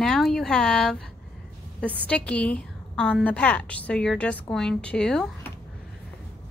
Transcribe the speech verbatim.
Now you have the sticky on the patch, so you're just going to